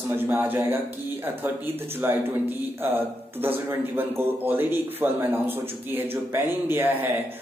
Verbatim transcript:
समझ में आ जाएगा कि थर्टीथ जुलाई twenty two thousand twenty one को ऑलरेडी एक फिल्म अनाउंस हो चुकी है जो पैन इंडिया है